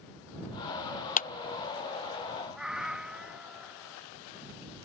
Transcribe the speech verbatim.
(no speech)